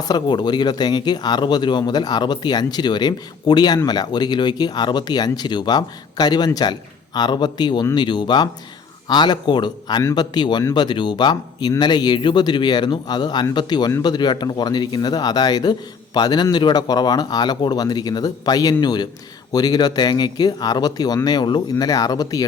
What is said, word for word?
കാസർഗോഡ് ഒരു കിലോ തേങ്ങയ്ക്ക് അറുപത് രൂപ മുതൽ അറുപത്തി അഞ്ച് രൂപ വരെയും, കുടിയാൻമല ഒരു കിലോയ്ക്ക് അറുപത്തി അഞ്ച് രൂപ, കരുവഞ്ചാൽ അറുപത്തി ഒന്ന് രൂപ, ആലക്കോട് അൻപത്തി ഒൻപത് രൂപ. ഇന്നലെ എഴുപത് രൂപയായിരുന്നു, അത് അൻപത്തി ഒൻപത് രൂപയായിട്ടാണ് കുറഞ്ഞിരിക്കുന്നത്. അതായത് പതിനൊന്ന് രൂപയുടെ കുറവാണ് ആലക്കോട് വന്നിരിക്കുന്നത്. പയ്യന്നൂർ ഒരു കിലോ തേങ്ങയ്ക്ക് അറുപത്തി ഒന്നേ ഉള്ളൂ, ഇന്നലെ അറുപത്തി